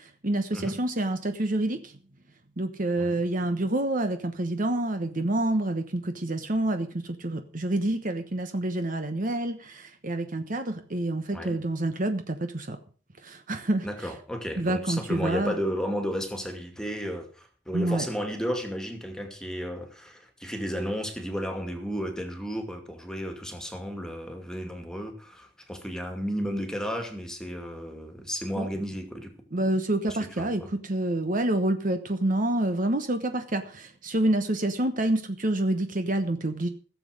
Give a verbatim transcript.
Une Mhm. association, c'est un statut juridique. Donc, euh, il y a un bureau avec un président, avec des membres, avec une cotisation, avec une structure juridique, avec une assemblée générale annuelle et avec un cadre. Et en fait, Ouais. euh, dans un club, t'as pas tout ça. D'accord, Tu ok. vas Donc tout quand tu simplement, il n'y a pas vas. de, vraiment de responsabilité. euh, donc il y a Ouais. forcément un leader, j'imagine, quelqu'un qui est, euh, qui fait des annonces, qui dit voilà, rendez-vous euh, tel jour euh, pour jouer euh, tous ensemble, euh, venez nombreux. Je pense qu'il y a un minimum de cadrage, mais c'est euh, c'est moins Oh, organisé, quoi, du coup. bah, c'est au cas C'est par cas. structuré, quoi. Écoute, euh, ouais, le rôle peut être tournant. Euh, vraiment, c'est au cas par cas. Sur une association, tu as une structure juridique légale, donc tu es obligé